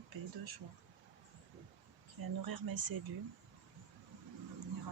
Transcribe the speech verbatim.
paix de joie qui va nourrir mes cellules.